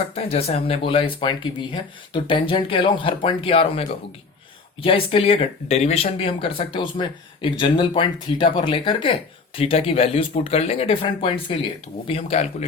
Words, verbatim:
सकते हैं, जैसे हमने बोला इस पॉइंट की वी है तो टेंजेंट के अलोंग हर पॉइंट की आर ओमेगा होगी, या इसके लिए डेरिवेशन भी हम कर सकते हैं, उसमें एक जनरल पॉइंट थीटा पर लेकर के थीटा की वैल्यूज पुट कर लेंगे डिफरेंट पॉइंट्स के लिए, तो वो भी हम कैलकुलेट